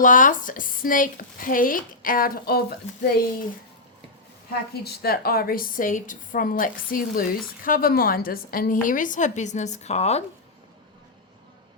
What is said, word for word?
Last sneak peek out of the package that I received from Lexi Lou's Cover Minders, and here is her business card.